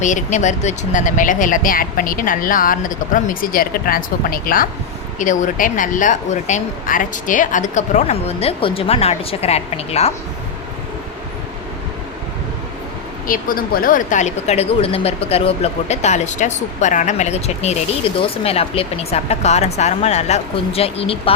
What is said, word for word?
ஏற்கனவே வறுத்து வச்சுருந்த அந்த மிளகு எல்லாத்தையும் ஆட் பண்ணிவிட்டு நல்லா ஆறுனதுக்கப்புறம் மிக்ஸி ஜாருக்கு ட்ரான்ஸ்ஃபர் பண்ணிக்கலாம். இதை ஒரு டைம் நல்லா ஒரு டைம் அரைச்சிட்டு அதுக்கப்புறம் நம்ம வந்து கொஞ்சமாக நாட்டு சக்கரை ஆட் பண்ணிக்கலாம். எப்போதும் போல் ஒரு தாளிப்பு கடுகு உளுந்தம்பருப்பு கருவேப்பிலை போட்டு தாளிச்சிட்டா சூப்பரான மிளகு சட்னி ரெடி. இது தோசை மேலே அப்ளை பண்ணி சாப்பிட்டா காரம் சாரமாக நல்லா கொஞ்சம் இனிப்பாக